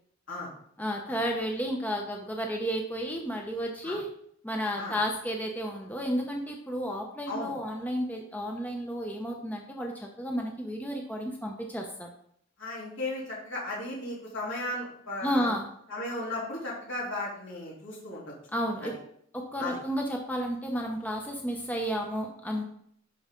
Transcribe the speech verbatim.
ఆ! ఆ! థర్డ్ వెళ్ళి ఇంకా గబగబా రెడీ అయిపోయి మళ్ళీ వచ్చి ఆ! మన ఆ! టాస్క్ ఏదైతే ఉందో ఎందుకంటే ఇప్పుడు ఆఫ్‌లైన్‌లో, అవును. ఆన్‌లైన్ పే ఆన్‌లైన్‌లో ఏమవుతుందంటే వాళ్ళు చక్కగా మనకి వీడియో రికార్డింగ్స్ పంపించేస్తారు. ఆ! ఇంకేమి చక్కగా అది నీకు సమయాను ప ఆ! సమయం ఉన్నప్పుడు చక్కగా వాటిని చూస్తూ ఉండొచ్చు. అవును. ఇప్ అది. ఒక అది. రకంగా చెప్పాలంటే మనం క్లాసెస్ మిస్ అయ్యాము అన్